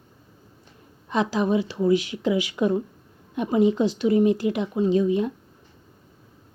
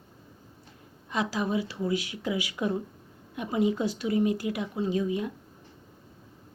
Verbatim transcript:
हातावर थोडीशी क्रश करून आपण ही कस्तुरी मेथी टाकून घेऊया.